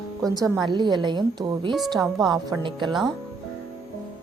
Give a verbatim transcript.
கொஞ்சம் மல்லி இலையும் தூவி ஸ்டவ் ஆஃப் பண்ணிக்கலாம்.